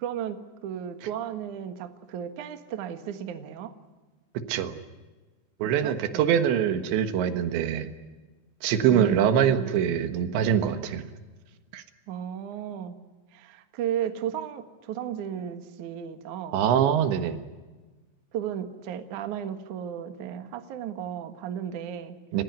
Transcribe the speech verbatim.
그러면 그 좋아하는 작, 그 피아니스트가 있으시겠네요? 그쵸. 원래는 누구? 베토벤을 제일 좋아했는데 지금은 라마니노프에 너무 빠진 것 같아요. 어, 그 조성, 조성진 씨죠? 아, 네네. 그분 이제 라마니노프 이제 하시는 거 봤는데, 네.